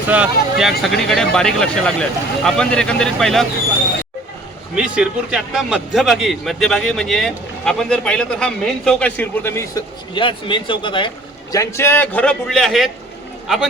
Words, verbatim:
त्या सगळीकडे बारीक लक्ष लागले. आपण जर एकंदरीत पाहिलं, मी शिरपूरच्या आत्ता मध्यभागी मध्यभागी म्हणजे आपण जर पाहिलं तर हा मेन चौक आहे शिरपूरचा. मी याच मेन चौकात आहे. ज्यांचे घरं बुडले आहेत, आपण